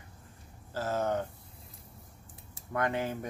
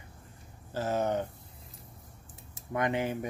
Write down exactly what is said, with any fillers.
Uh, my name